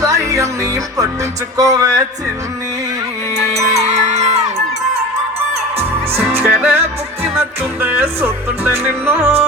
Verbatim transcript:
అన్నీం పట్టించుకోవే చిన్ని చక్కెర పుక్కినట్టుండే సొత్తుంటే నిన్ను